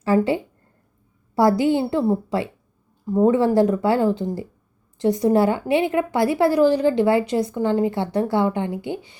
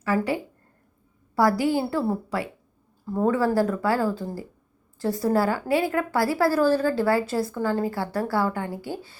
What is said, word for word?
అంటే పది ఇంటూ ముప్పై మూడు వందల రూపాయలు అవుతుంది. చూస్తున్నారా, నేను ఇక్కడ పది పది రోజులుగా డివైడ్ చేసుకున్నాను మీకు అర్థం కావటానికి.